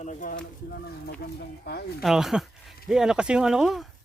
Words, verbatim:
Naghahanap sila ng magandang kain. Oh. Di ano kasi yung ano ko?